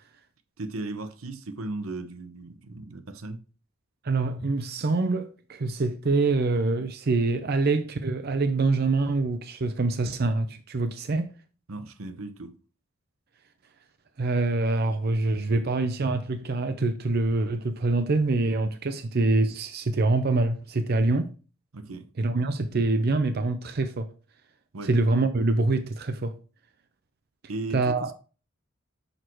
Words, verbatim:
T'étais allé voir qui? C'était quoi le nom de, du- du- de la personne? Alors, il me semble que c'était euh, c'est Alec, euh, Alec Benjamin ou quelque chose comme ça. C'est un- tu, tu vois qui c'est? Non, je connais pas du tout. Euh, alors, je, je vais pas réussir à te le, cara- te, te le, te le présenter, mais en tout cas, c'était c'était vraiment pas mal. C'était à Lyon Ok. et l'ambiance était bien, mais par contre très fort. C'est Ouais. le, vraiment le, le bruit était très fort. Et qu'est- qu'est-ce T'as,